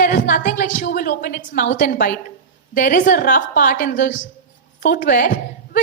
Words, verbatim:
There is nothing like shoe will open its mouth and bite. There is a rough part in this footwear